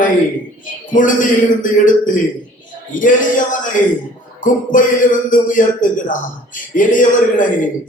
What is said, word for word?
புழுதியிலிருந்து எடுத்து எளியவனை குப்பையிலிருந்து உயர்த்துகிறார். எளியவர்களை